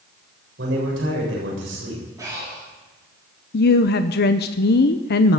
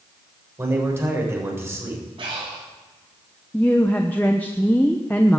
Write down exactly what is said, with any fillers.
When they were tired, they went to sleep. You have drenched me and